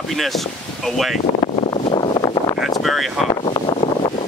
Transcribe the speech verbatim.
happiness away. That's very hard.